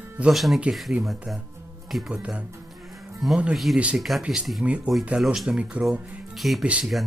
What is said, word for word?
δώσανε και χρήματα, τίποτα. Μόνο γύρισε κάποια στιγμή ο Ιταλός το μικρό και είπε σιγά